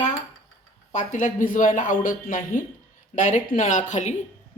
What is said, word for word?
पातेल्यात भिजवायला आवडत नाही, डायरेक्ट नळाखाली